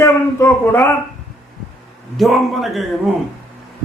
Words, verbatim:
కేవలంతో కూడా దివంబనకేను